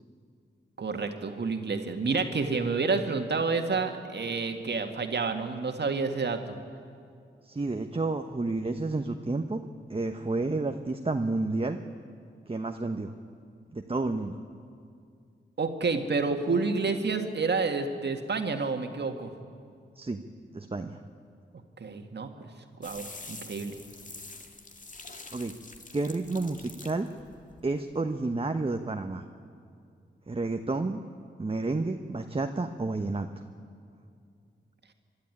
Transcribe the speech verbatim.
Correcto, Julio Iglesias. Mira que si me hubieras preguntado esa, eh, que fallaba, no, no sabía ese dato. Sí, de hecho, Julio Iglesias en su tiempo eh, fue el artista mundial que más vendió de todo el mundo. Ok, pero Julio Iglesias era de, de España, no, me equivoco. Sí, de España. Ok, no, pues, wow, increíble. Ok, ¿qué ritmo musical es originario de Panamá? ¿Reggaetón, merengue, bachata o vallenato?